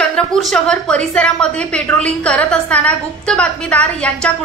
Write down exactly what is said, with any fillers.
चंद्रपूर शहर परिसरामध्ये पेट्रोलिंग करत असताना गुप्त बातमीदार यांच्या